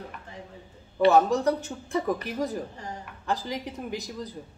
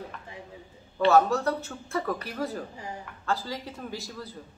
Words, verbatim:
তাই বলতে। ও আমি বলতাম চুপ থাকো, কি বোঝো? আসলে কি তুমি বেশি বোঝো?